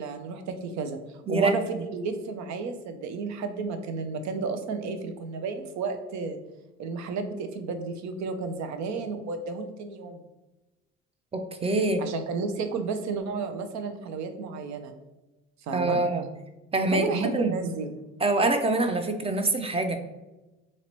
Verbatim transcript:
لا نروح تاكلي كذا. ومرة يرك فضل يلف معايا صدقيني لحد ما كان المكان ده أصلا قافل، كنا باين في وقت المحلات بتقفل بدري فيه وكده، وكان زعلان ووداهوني تاني يوم اوكي. عشان كان نفسي اكل بس نوع مثلا حلويات معينة، فاهمة؟ اه فاهمك فأنا بحب عامة. الناس دي. او انا كمان على فكرة نفس الحاجة.